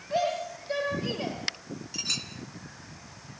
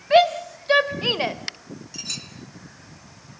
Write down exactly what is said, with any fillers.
Mister Penis.